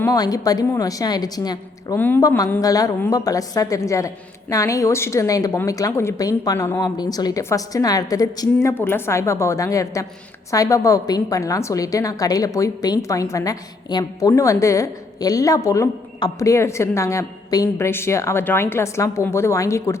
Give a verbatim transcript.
அம்மா வாங்கி பதிமூணு வருஷம் ஆயிடுச்சுங்க. ரொம்ப மங்கலாக ரொம்ப பழசாக தெரிஞ்சார். நானே யோசிச்சுட்டு இருந்தேன் இந்த பொம்மைக்கெலாம் கொஞ்சம் பெயிண்ட் பண்ணணும் அப்படின்னு சொல்லிட்டு. ஃபஸ்ட்டு நான் எடுத்தது சின்ன பொருளாக சாய்பாபாவை தாங்க எடுத்தேன். சாய்பாபாவை பெயிண்ட் பண்ணலான்னு சொல்லிட்டு நான் கடையில் போய் பெயிண்ட் வாங்கிட்டு வந்தேன். என் பொண்ணு வந்து எல்லா பொருளும் அப்படியே வச்சுருந்தாங்க. பெயிண்ட் ப்ரஷ்ஷு அவள் ட்ராயிங் கிளாஸ்லாம் போகும்போது வாங்கி கொடுத்து